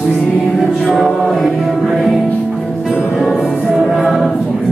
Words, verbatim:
See the joy you bring to those around you.